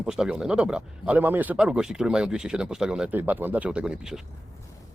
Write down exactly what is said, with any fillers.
postawione. No dobra, ale mamy jeszcze paru gości, którzy mają dwieście siedem postawione. Ty, Batman, dlaczego tego nie piszesz?